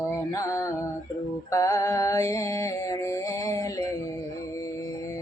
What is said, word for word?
કૃપા એણે લે